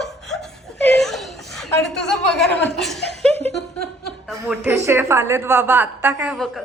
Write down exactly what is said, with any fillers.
आणि तुझं पगार मोठे शेफ आलेत बाबा, आता काय बघ